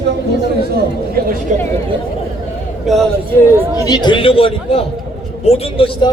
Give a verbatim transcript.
부분에서 분양을 시켰거든요. 그러니까 이게 일이 되려고 하니까 모든 것이 다